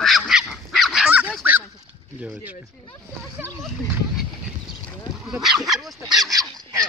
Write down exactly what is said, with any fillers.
Девочка. Девочка.